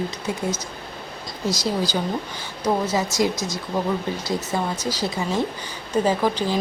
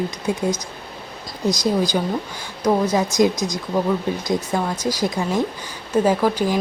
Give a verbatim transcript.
Duty থেকে এসে ওই জন্য তো যাচ্ছি একটি জিকু বাবুর বিল্ড এক্সাম আছে সেখানেই। তো দেখো ট্রেন